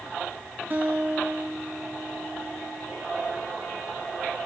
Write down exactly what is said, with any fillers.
(no speech)